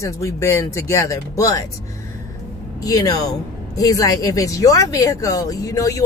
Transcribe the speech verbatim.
since we've been together. But, you know, he's like, if it's your vehicle, you know you